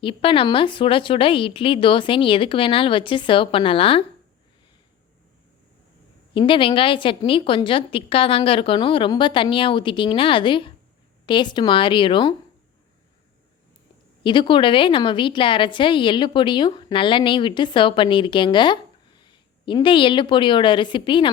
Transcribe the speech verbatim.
இப்போ நம்ம சுட சுட இட்லி தோசைன்னு எதுக்கு வேணாலும் வச்சு சர்வ் பண்ணலாம். இந்த வெங்காய சட்னி கொஞ்சம் திக்காக தாங்க இருக்கணும். ரொம்ப தண்ணியாக ஊற்றிட்டிங்கன்னா அது டேஸ்ட் மாறிடும். இது கூடவே நம்ம வீட்டில் அரைச்ச எள்ளு பொடியும் நல்லெண்ணெய் விட்டு சர்வ் பண்ணியிருக்கேங்க. இந்த எள்ளு பொடியோட ரெசிபி நம்ம